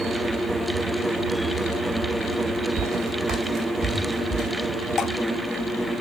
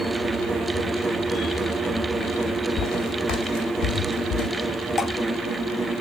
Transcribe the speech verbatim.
(no speech)